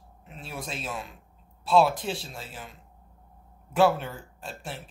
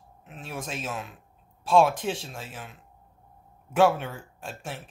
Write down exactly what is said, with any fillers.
and he was a um politician, a um governor, I think.